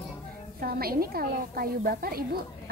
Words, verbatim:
Selama ini kalau kayu bakar Ibu